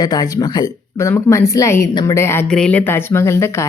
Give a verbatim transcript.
താജ്മഹൽ. അപ്പോൾ നമുക്ക് മനസ്സിലായി നമ്മുടെ ആഗ്രയിലെ താജ്മഹലിൻ്റെ